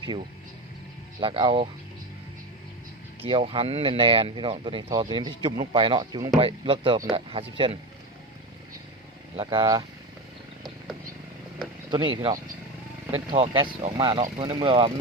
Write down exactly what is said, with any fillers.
ผิวหลักเอาเกี่ยวหันแน่นๆพี่น้องตัวนี้ทอตัวนี้ไม่จุ่มลงไปเนาะจุ่มลงไปเลิกเติบเนี่ยห้าสิบเซนแล้วก็ตัวนี้พี่น้องเป็นท่อแก๊สออกมาเนาะเพื่อในเมื่อว่า